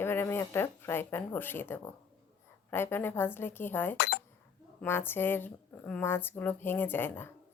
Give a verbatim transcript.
এবার আমি একটা ফ্রাই প্যান বসিয়ে দেব। ফ্রাই প্যানে ভাজলে কি হয়, মাছের মাছগুলো ভেঙে যায় না।